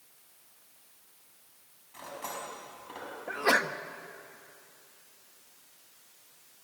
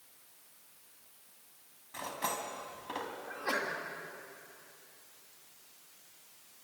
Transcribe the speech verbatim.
(no speech)